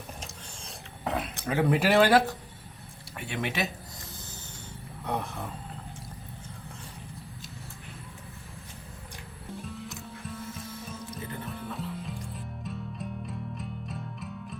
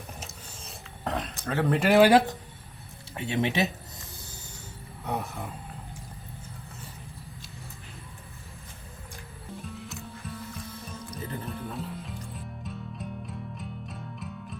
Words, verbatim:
এটা মেটে নেওয়া যাক। এই যে মেটে, আহা এটা